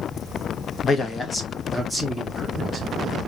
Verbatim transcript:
Might I ask about seeming impertinent?